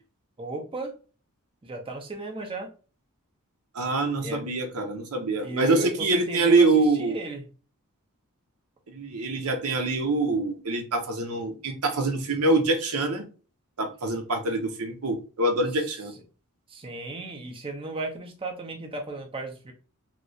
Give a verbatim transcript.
Opa, já tá no cinema já. Ah, não E é- sabia, cara, não sabia. Mas eu eu, eu sei tô que ele tem pretendendo ali assistir o. ele. Ele, ele já tem ali o. Ele tá fazendo. Quem tá fazendo o filme é o Jack Chan, né? Tá fazendo parte ali do filme. Pô, eu adoro Jack Chan. S- Sim, e você não vai acreditar também que ele tá fazendo parte do filme.